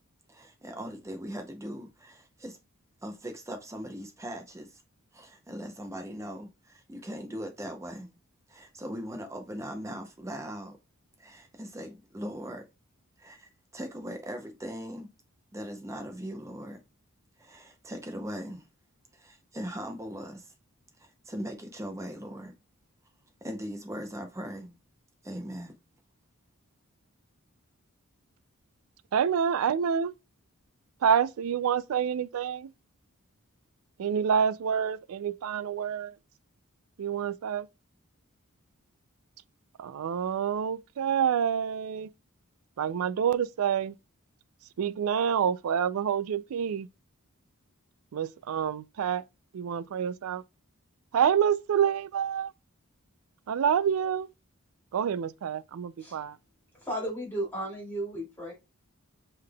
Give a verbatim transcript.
And the only thing we have to do is uh, fix up some of these patches and let somebody know you can't do it that way. So we want to open our mouth loud and say, Lord, take away everything that is not of you, Lord. Take it away and humble us to make it your way, Lord. In these words I pray. Amen. Amen. Amen. Pastor, you want to say anything? Any last words? Any final words you want to say? Okay. Like my daughter say, speak now or forever hold your peace. Miss um Pat, you want to pray us out? Hey, Miss Saliba. I love you. Go ahead, Miss Pat. I'm going to be quiet. Father, we do honor you. We pray.